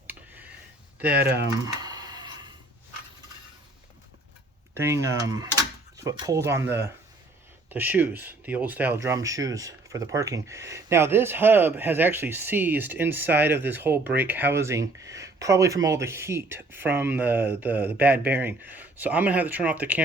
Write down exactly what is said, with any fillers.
that um, thing, um, it's what pulled on the, the shoes, the old style drum shoes for the parking. Now this hub has actually seized inside of this whole brake housing, probably from all the heat from the, the, the bad bearing. So I'm gonna have to turn off the camera